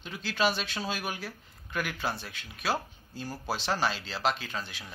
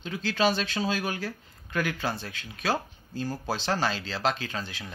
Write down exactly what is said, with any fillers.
তো কি ট্রানজাকশন হৈ গলগে ক্রেডিট ট্রানজাকশন কিয় ই মোক পয়সা নাই দিয়া বাকি ট্রানজাকশন